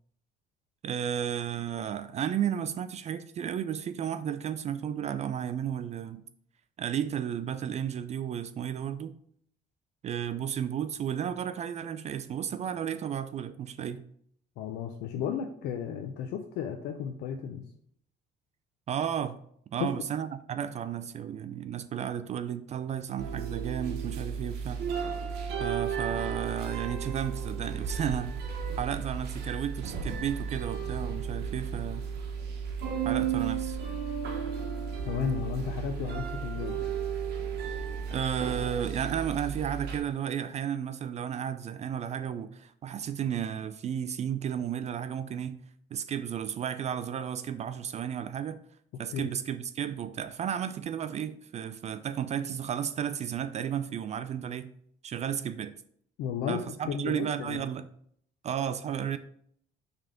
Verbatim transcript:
آه انمي انا ما سمعتش حاجات كتير قوي، بس في كام واحده الكام سمعتهم دول علقوا معايا، منهم ال- اليتا الباتل انجل دي، واسمه ايه ده برضه، آه بوسن بوتس، واللي انا بدورك عليه ده انا مش لاقي اسمه، بص بقى لو لقيته ابعتهولك، مش لاقيه. خلاص مش بقول لك، آه، انت شفت اتاك اون تايتنز؟ اه اه، بس شفت. انا حرقته على نفسي قوي يعني، الناس كلها قاعده تقول لي انت الله يسامحك ده جامد مش عارف ايه وبتاع، ف... ف يعني اتشتمت صدقني، بس انا حرقته على نفسي، كرويته كبيته كده وبتاع ومش عارف ايه، فحرقته على نفسي. ثواني، هو انت حرقت على نفسك ازاي؟ أه يعني انا انا في عاده كده اللي هو ايه، احيانا مثلا لو انا قاعد زهقان ولا حاجه و- وحسيت ان في سين كده ممل ولا حاجه، ممكن ايه سكيب، زر صباعي كده على زرار اللي هو سكيب عشر ثواني ولا حاجه، فسكيب اوكي. سكيب سكيب وبتاع. فانا عملت كده بقى في ايه، في في اتاك اون تايتنز، خلصت ثلاث سيزونات تقريبا في يوم، عارف انت ليه شغال سكيبات. ف- والله طب فاصحابي حلو قالوا لي ده بقى اللي هو يعني. يلا، اه اصحابي قالوا لي